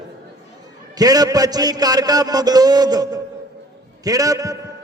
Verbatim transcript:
खेड़प पची कारका मगलोग खेड़प